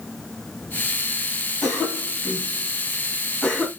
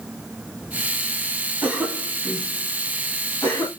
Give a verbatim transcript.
(no speech)